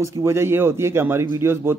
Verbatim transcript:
उसकी वजह ये होती है कि हमारी वीडियोस बहुत